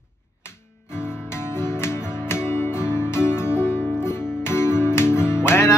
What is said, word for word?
When